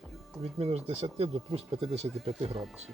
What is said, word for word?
від мінус десяти до плюс п'ятдесят п'ять градусів.